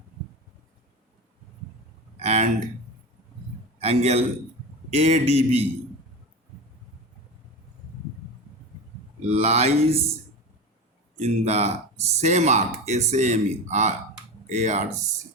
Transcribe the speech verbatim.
and angle A D B lies in the same arc, S A M E, A R C.